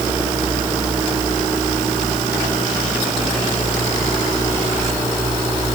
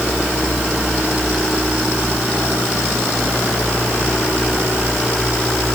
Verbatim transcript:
(no speech)